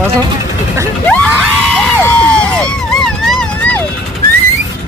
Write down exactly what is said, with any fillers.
Langsung.